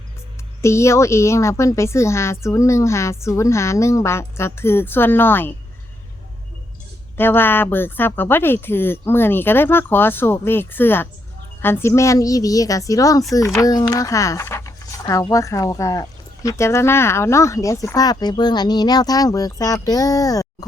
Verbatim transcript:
ตีเอาเองนะเพิ่นไปซื้อห้าศูนย์หนึ่ง ห้าศูนย์ ห้าหนึ่งบาทก็ถูกส่วนน้อยแต่ว่าเบิกทรัพย์ก็บ่ได้ถูกมื้อนี้ก็ได้มาขอโชคเลขเสือกคันสิแม่นอีหลีก็สิลองซื้อเบิ่งเนาะค่ะเขาว่าเขาก็พิจารณาเอาเนาะเดี๋ยวสิพาไปเบิ่งอันนี้แนวทางเบิกทรัพย์เด้อ